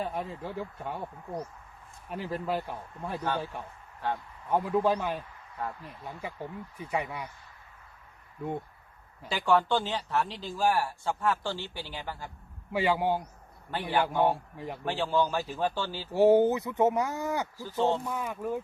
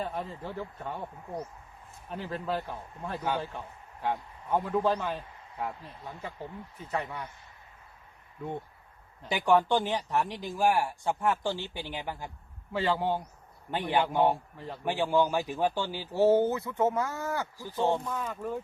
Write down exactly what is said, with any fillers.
อันนี้เดี๋ยวเดี๋ยวถามว่าผมโกหกอันนี้เป็นใบเก่าผมมาให้ดูใบเก่าครับเอามาดูใบใหม่ครับนี่หลังจากผมฉีดใส่มาดูแต่ก่อนต้นนี้ถามนิดนึงว่าสภาพต้นนี้เป็นยังไงบ้างครับไม่อยากมองไม่อยากมองไม่อยากไม่อยากมองหมายถึงว่าต้นนี้โอ้ยสุดโทรมมากสุดโทรมมากเลย